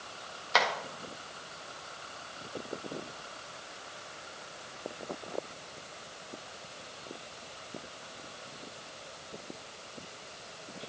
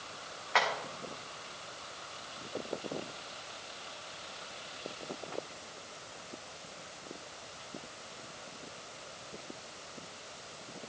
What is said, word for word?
(no speech)